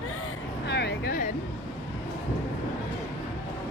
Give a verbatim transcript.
All right, go ahead.